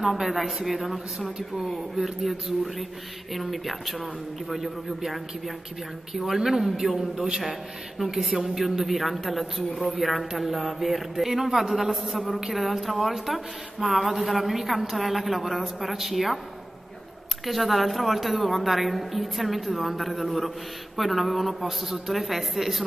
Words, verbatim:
No beh dai, si vedono che sono tipo verdi e azzurri e non mi piacciono, li voglio proprio bianchi, bianchi, bianchi, o almeno un biondo, cioè non che sia un biondo virante all'azzurro, virante al verde. E non vado dalla stessa parrucchiera dell'altra volta, ma vado dalla mia amica Antonella che lavora da Sparacia, che già dall'altra volta dovevo andare, inizialmente dovevo andare da loro, poi non avevano posto sotto le feste e sono